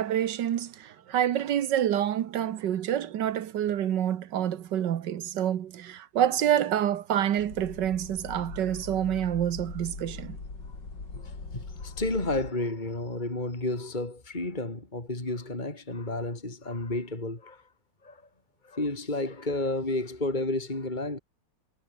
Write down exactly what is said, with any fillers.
collaborations. Hybrid is the long term future, not a full remote or the full office. So, what's your uh, final preferences after the so many hours of discussion? Still hybrid, you know, remote gives uh, freedom, office gives connection, balance is unbeatable. Feels like uh, we explored every single angle.